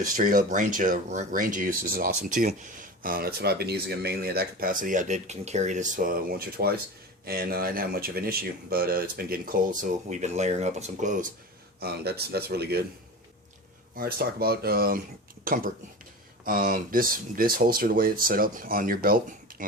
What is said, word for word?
straight up range uh, range use. This is awesome too. Uh, that's what I've been using it mainly at that capacity. I did can carry this uh, once or twice, and uh, I didn't have much of an issue. But uh, it's been getting cold, so we've been layering up on some clothes. Um, that's that's really good. All right, let's talk about um, comfort. Um, this this holster, the way it's set up on your belt,